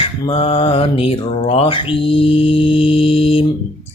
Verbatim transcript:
Bismillahirrahmanirrahim.